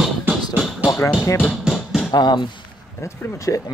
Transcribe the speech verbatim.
Just uh, walk around the camper. Um, and that's pretty much it. I mean,